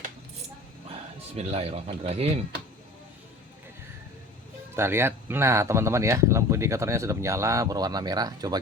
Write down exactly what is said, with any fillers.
Bismillahirrahmanirrahim. Kita lihat, nah teman-teman ya, lampu indikatornya sudah menyala berwarna merah. Coba